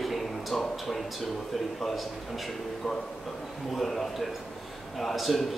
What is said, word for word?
Picking top twenty-two or thirty players in the country, we've got more than enough depth. Uh, certain